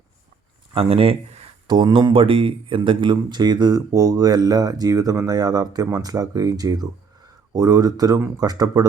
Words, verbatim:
അങ്ങനെ തോന്നുംപടി എന്തെങ്കിലും ചെയ്ത് പോകുകയല്ല ജീവിതമെന്ന യാഥാർത്ഥ്യം മനസ്സിലാക്കുകയും ചെയ്തു. ഓരോരുത്തരും കഷ്ടപ്പെടുന്ന